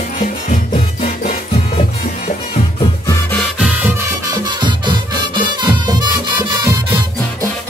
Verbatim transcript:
(no speech)